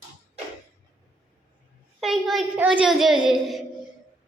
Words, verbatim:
ওই ওই ওই যে ওই যে ওই যে